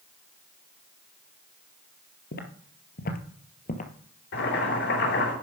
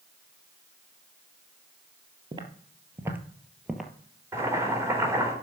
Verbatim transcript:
(no speech)